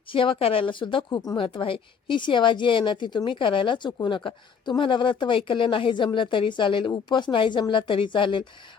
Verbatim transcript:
सेवा करायला सुद्धा खूप महत्त्व आहे. ही सेवा जी आहे ना ती तुम्ही करायला चुकू नका. तुम्हाला व्रत वैकल्य नाही जमलं तरी चालेल, उपवास नाही जमला तरी चालेल,